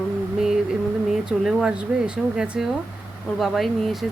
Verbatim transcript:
মেয়ে এর মধ্যে মেয়ে চলেও আসবে, এসেও গেছে, ও ওর বাবাই নিয়ে এসে